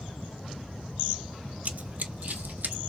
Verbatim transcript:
(no speech)